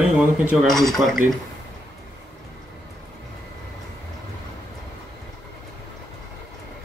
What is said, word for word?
Nem lembro que a gente jogava o quatro dele.